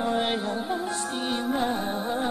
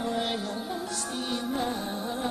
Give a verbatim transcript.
(no speech)